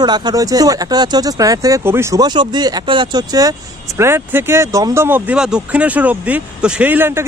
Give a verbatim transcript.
রাখা রয়েছে। একটা যাচ্ছে হচ্ছে স্প্ল্যানেড থেকে কবি সুভাষ অব্দি, একটা যাচ্ছে হচ্ছে স্প্ল্যানেড থেকে দমদম অব্দি বা দক্ষিণেশ্বর অব্দি। তো সেই লাইনটা